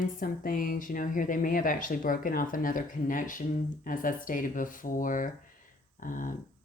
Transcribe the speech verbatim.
some things, you know, here they may have actually broken off another connection, as I stated before. Um,